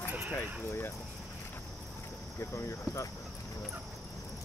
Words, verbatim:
Okay, Juliet. Give them your cup.